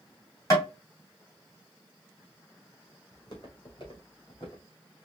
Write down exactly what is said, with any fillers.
(no speech)